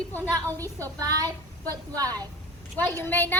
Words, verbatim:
People not only survive but thrive. While you may not